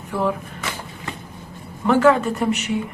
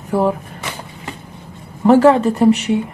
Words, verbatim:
دكتور ما قاعدة تمشي.